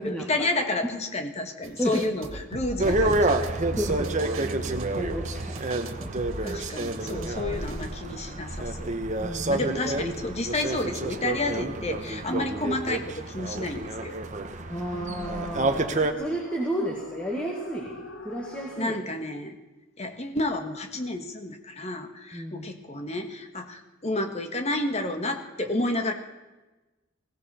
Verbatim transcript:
イタリアだから確かに確かにそういうのルーズ。So here we are. It's uh, Jake Dickinson and Dave Bear standing at the uh, southern. でも確かにそう実際そうです。イタリア人ってあんまり細かいこと気にしないんですよ。Alcatraz。それってどうですか？やりやすい？暮らしやすい？なんかね、いや今はもうはちねん住んだから、うん、もう結構ね、あうまくいかないんだろうなって思いながら。